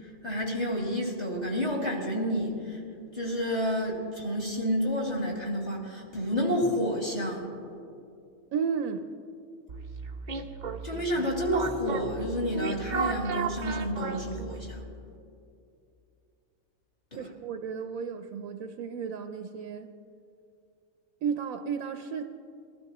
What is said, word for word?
哎，还挺有意思的，我感觉，因为我感觉你就是从星座上来看的话，不那么火象，嗯，就没想到这么火，就是你的太阳跟上升都是火象，对吧？就是我觉得我有时候就是遇到那些遇到遇到事